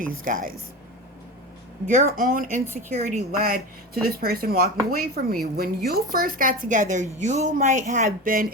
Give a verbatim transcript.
these guys. Your own insecurity led to this person walking away from you. When you first got together, you might have been